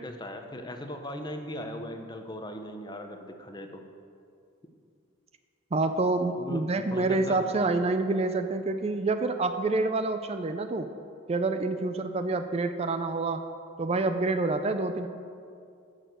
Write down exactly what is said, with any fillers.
Latest आया। फिर ऐसे तो आई नाइन भी आया हुआ है, इंटेल कोर आई नाइन यार, अगर देखा जाए तो हाँ तो वो मतलब देख मेरे प्रोसेसर हिसाब से आई नाइन भी ले सकते हैं, क्योंकि या फिर अपग्रेड वाला ऑप्शन लेना तू, कि अगर इन फ्यूचर कभी अपग्रेड कराना होगा तो भाई अपग्रेड हो जाता है दो तीन